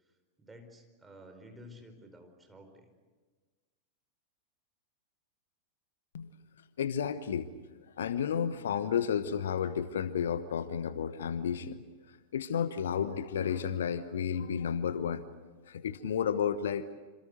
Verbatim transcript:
That's uh, leadership without shouting. Exactly. And you know, founders also have a different way of talking about ambition. It's not loud declaration like we'll be number one. It's more about like